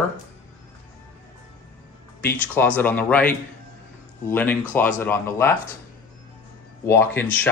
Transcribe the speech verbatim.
beach closet on the right, linen closet on the left, walk-in shower.